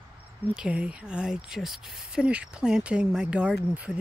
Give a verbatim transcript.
Okay, I just finished planting my garden for